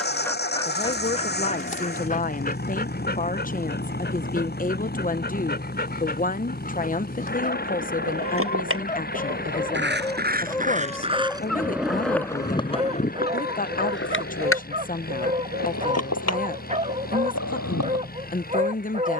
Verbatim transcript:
The whole work of life seemed to lie in the faint, far chance of his being able to undo the one triumphantly impulsive and unreasoning action of his life. Of course, a really honorable young man would have got out of the situation somehow while Father was high up, and was plucking them and throwing them down